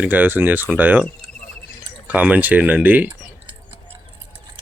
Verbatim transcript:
కైవసం చేసుకుంటాయో కామెంట్ చేయండి.